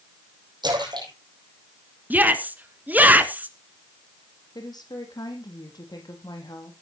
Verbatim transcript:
Yes! Yes! It is very kind of you to think of my health.